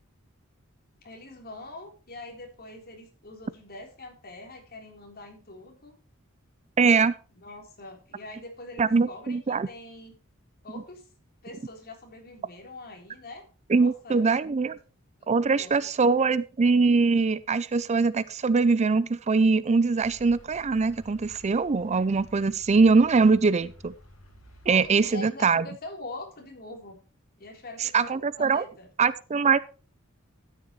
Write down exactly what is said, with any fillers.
Eles vão e aí depois eles, os outros descem a terra e querem mandar em tudo. É. Nossa, e aí depois eles descobrem que tem outras pessoas que já sobreviveram aí, né? Isso daí. Outras pessoas e as pessoas até que sobreviveram, que foi um desastre nuclear, né? Que aconteceu, alguma coisa assim, eu não lembro direito. É esse detalhe. Aconteceu outro de novo. E Aconteceram, acho que mais